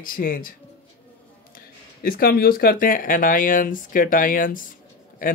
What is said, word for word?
Exchange. इसका हम use करते हैं एनायंस, कैटायंस